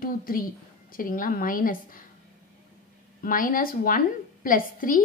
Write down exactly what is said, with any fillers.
two three சரிங்களா minus minus one plus three